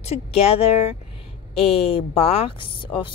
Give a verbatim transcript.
together a box of